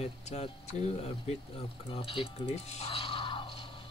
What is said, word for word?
tattoo, a bit of graphic glitch.